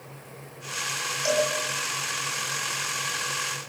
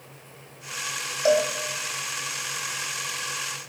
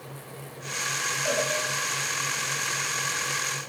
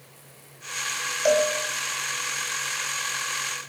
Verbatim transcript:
(no speech)